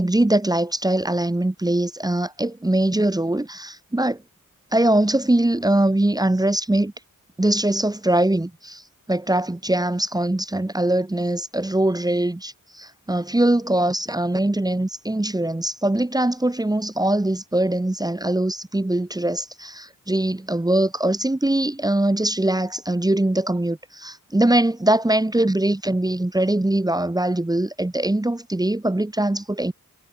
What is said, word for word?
agree that lifestyle alignment plays uh, a major role, but I also feel uh, we underestimate the stress of driving, like traffic jams, constant alertness, road rage, uh, fuel costs, uh, maintenance, insurance. Public transport removes all these burdens and allows people to rest, read, uh, work, or simply uh, just relax uh, during the commute. The men- that mental break can be incredibly va- valuable. At the end of the day, public transport